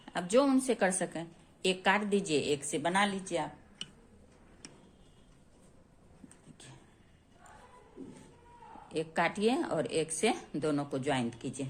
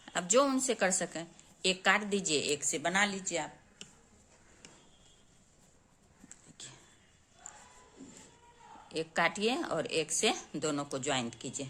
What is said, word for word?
अब जो उनसे कर सकें, एक काट दीजिए, एक से बना लीजिए आप। एक काटिए और एक से दोनों को ज्वाइंट कीजिए।